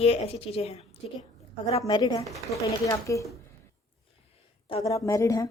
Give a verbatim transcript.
ये ऐसी चीज़ें हैं, ठीक है। अगर आप मैरिड हैं तो कहीं ना कहीं आपके तो अगर आप मैरिड हैं